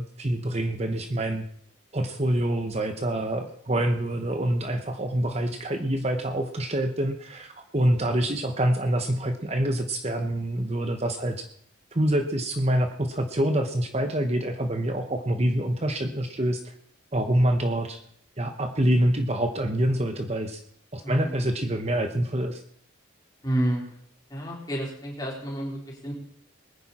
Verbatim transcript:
viel bringen, wenn ich mein Portfolio weiter streuen würde und einfach auch im Bereich K I weiter aufgestellt bin und dadurch ich auch ganz anders in Projekten eingesetzt werden würde, was halt zusätzlich zu meiner Frustration, dass es nicht weitergeht, einfach bei mir auch auf ein riesen Unverständnis stößt, warum man dort ja ablehnend überhaupt agieren sollte, weil es aus meiner Perspektive mehr als sinnvoll ist. Mhm. Ja, okay, das klingt ja erst mal nun wirklich sinnvoll.